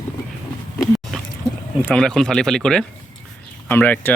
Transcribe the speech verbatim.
আমরা এখন ফালি ফালি করে আমরা একটা